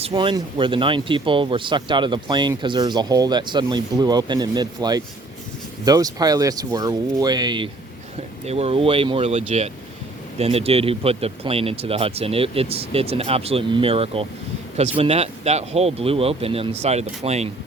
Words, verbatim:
This one, where the nine people were sucked out of the plane because there was a hole that suddenly blew open in mid-flight, those pilots were way, they were way more legit than the dude who put the plane into the Hudson. It, it's it's an absolute miracle. Because when that, that hole blew open on the side of the plane,